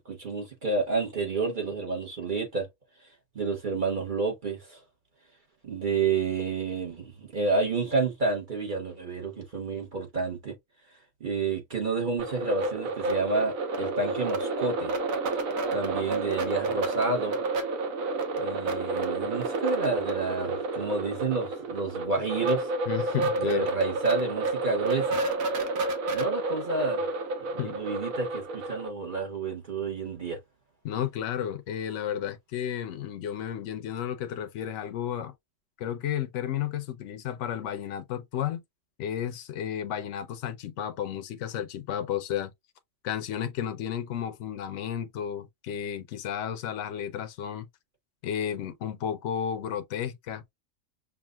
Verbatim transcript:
Escucho música anterior de los hermanos Zuleta, de los hermanos López, de... eh, hay un cantante villanuevero que fue muy importante, eh, que no dejó muchas grabaciones, que se llama El Tanque Moscote, también de Elías Rosado, eh, la música de la, de la, como dicen los, los guajiros, de raizal, de música gruesa, no la cosa diluidita que escuchan lo- la juventud hoy en día. No, claro, eh, la verdad es que mm, yo, me, yo entiendo a lo que te refieres. Algo, ah, creo que el término que se utiliza para el vallenato actual es eh, vallenato salchipapa, o música salchipapa, o sea, canciones que no tienen como fundamento, que quizás, o sea, las letras son eh, un poco grotescas